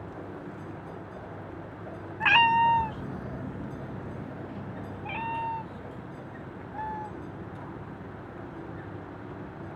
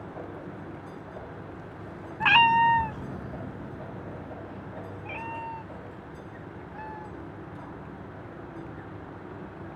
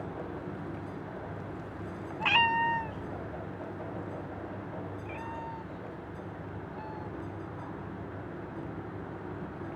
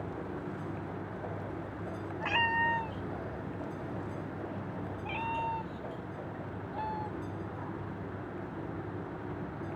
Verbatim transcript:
(no speech)